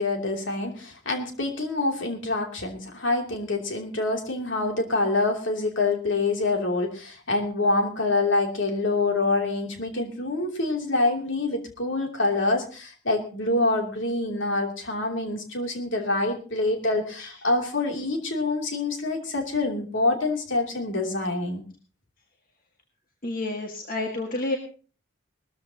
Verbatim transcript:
their design. And speaking of interactions, I think it's interesting how the color physical plays a role, and warm color like yellow or orange make a room feels lively, with cool colors like blue or green or charming. Choosing the right plate uh, for each room seems like such an important steps in designing. Yes, I totally